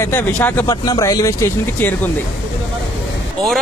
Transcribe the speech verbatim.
అయితే Visakhapatnam railway station కి చేరుకుంది.